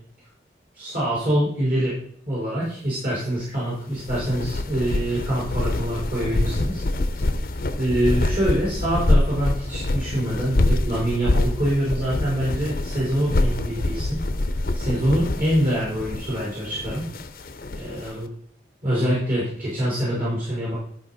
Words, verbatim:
sağ sol ileri olarak isterseniz kanat, isterseniz e, kanat olarak olarak koyabilirsiniz. E, şöyle sağ tarafa hiç düşünmeden Lamine Yamal'ı koyuyorum. Zaten bence sezonun en iyi isim. Sezonun en değerli oyuncusu bence açıkçası. E, özellikle geçen seneden bu seneye bak.